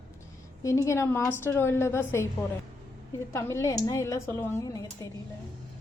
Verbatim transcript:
இன்றைக்கி நான் மாஸ்டர் ஆயிலில் தான் செய்ய போகிறேன். இது தமிழில் என்ன எல்லாம் சொல்லுவாங்க எனக்கு தெரியல.